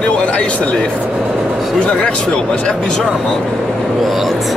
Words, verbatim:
Heel en ijs te licht. Hoe is naar rechts filmen? Dat is echt bizar, man. Wat?